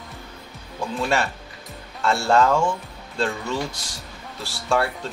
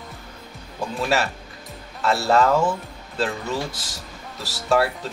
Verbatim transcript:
Wag muna. Allow the roots to start to